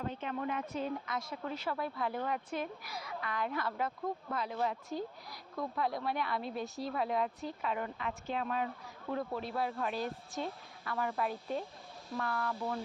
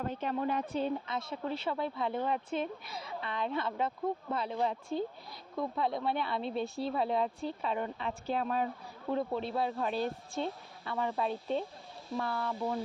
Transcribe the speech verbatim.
সবাই কেমন আছেন? আশা করি সবাই ভালো আছেন। আর আমরা খুব ভালো আছি, খুব ভালো মানে আমি বেশিই ভালো আছি, কারণ আজকে আমার পুরো পরিবার ঘরে এসছে আমার বাড়িতে। মা, বোন,